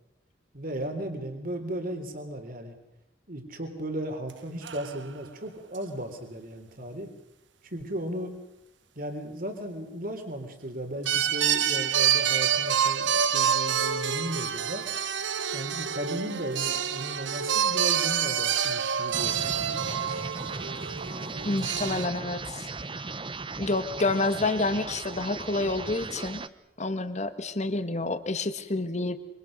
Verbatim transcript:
Veya ne bileyim böyle, böyle insanlar yani e, çok böyle halktan hiç bahsedilmez. Çok az bahseder yani tarih. Çünkü onu yani zaten ulaşmamıştır da belki çoğu yerlerde hayatına şey, şey, bilinmiyordur da. Yani bu kadının da onun olması biraz bununla da ilişkili. Muhtemelen evet. Yok, görmezden gelmek işte daha kolay olduğu için onların da işine geliyor o eşitsizliği